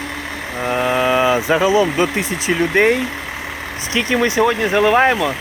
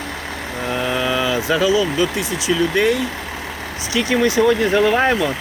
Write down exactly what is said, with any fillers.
Загалом до тисячі людей. Скільки ми сьогодні заливаємо?